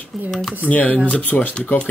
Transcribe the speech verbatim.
Nie wiem, coś Nie, nie zepsułaś, tylko okej.